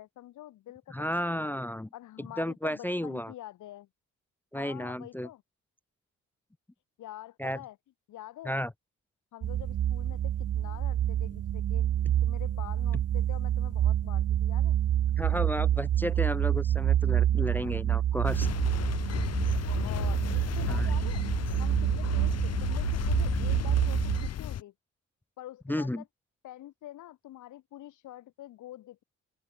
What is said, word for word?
समझो दिल का टुकड़ा है हाँ, और एकदम हमारी तो वैसा ही बचपन हुआ। की यादें हैं। वही हाँ नाम वही तो। तो। यार पता खैर। है, याद है हाँ। हम लोग जब स्कूल में थे कितना लड़ते थे एक दूसरे के। तुम मेरे बाल नोचते थे और मैं तुम्हें बहुत मारती थी, याद है? हाँ हाँ, आप बच्चे थे हम लोग उस समय, तो लड़, लड़ेंगे ही ना ऑफ कोर्स। बहुत, उसके बाद याद है हम कितने तेज थे। तुम लोग सिर्फ मुझे एक बार चोट से छूटी होगी, पर उसके हम्म बाद हम्म। मैं पेन से ना तुम्हारी पूरी शर्ट पे गोद देती।